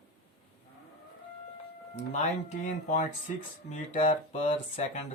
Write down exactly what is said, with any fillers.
nineteen point six meter per second